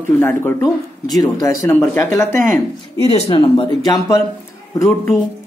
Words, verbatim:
Q not equal to zero. तो ऐसे number क्या कहलाते हैं? Irrational number. Example root two